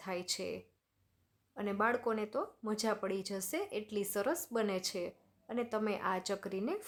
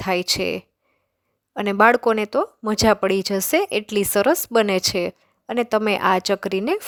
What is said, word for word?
થાય છે અને બાળકોને તો મજા પડી જશે, એટલી સરસ બને છે. અને તમે આ ચકરીને